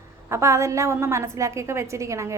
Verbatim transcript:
അപ്പോൾ അതെല്ലാം ഒന്ന് മനസ്സിലാക്കിയൊക്കെ വെച്ചിരിക്കണം.